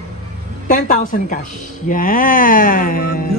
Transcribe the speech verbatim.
ten thousand cash. Yan.